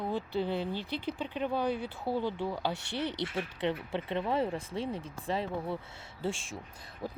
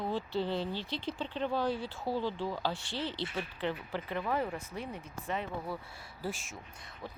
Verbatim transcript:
От не тільки прикриваю від холоду, а ще і прикриваю рослини від зайвого дощу. От